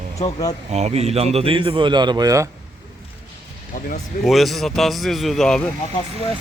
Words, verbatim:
Çok rahat. Abi yani ilanda değildi böyle araba ya. Abi nasıl Boyasız hatasız yazıyordu abi. Hatasız boyasız.